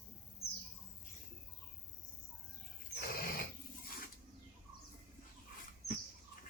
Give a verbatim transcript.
(no speech)